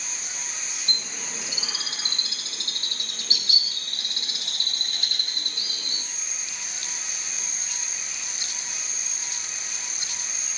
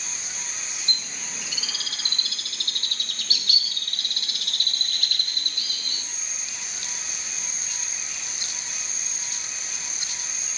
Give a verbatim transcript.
(no speech)